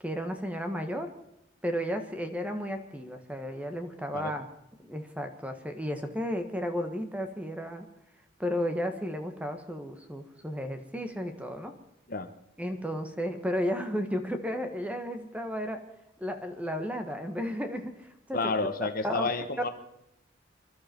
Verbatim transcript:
que era una señora mayor, pero ella, sí- ella era muy activa, o sea, a ella le Claro. gustaba, exacto, hacer, y eso que, que era gordita, sí era, pero ella sí le gustaba su- su- sus ejercicios y todo, ¿no? Ya. Entonces, pero ella, yo creo que ella necesitaba, era la, la hablada, en vez de, o sea, se Claro, o sea, que estaba ahí como... trataba,